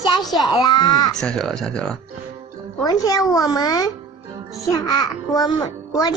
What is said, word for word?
下雪了。嗯，下雪了，下雪了。昨天我们下我们我。